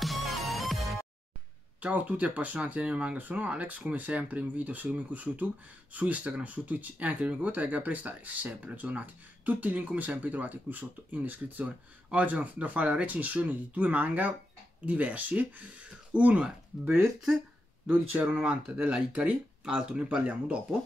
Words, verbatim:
Ciao a tutti appassionati di anime manga, sono Alex, come sempre in video seguimi qui su YouTube, su Instagram, su Twitch e anche il mio Telegram per stare sempre aggiornati. Tutti i link come sempre li trovate qui sotto in descrizione. Oggi andrò a fare la recensione di due manga diversi. Uno è Breath, dodici e novanta della Ikari, altro ne parliamo dopo.